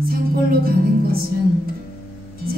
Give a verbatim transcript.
산골로 가는 것은